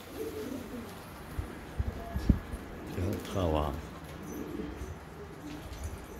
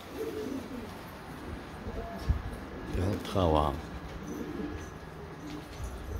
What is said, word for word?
然后特旺。